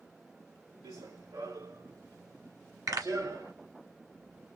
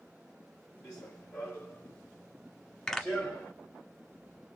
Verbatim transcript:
Listen, brother. Chairman.